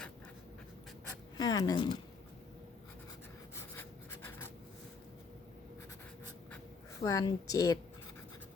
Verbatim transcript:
ห้าหนึ่งฟันเจ็ด